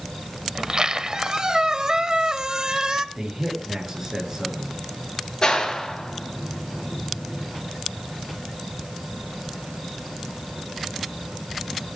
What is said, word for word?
A hit, Maxa said suddenly.